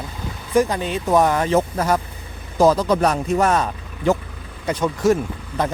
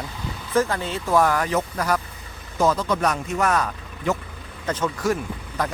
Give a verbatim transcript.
ซึ่งอันนี้ตัวยกนะครับตัวต้นกำลังที่ว่ายกกระชนขึ้นดัน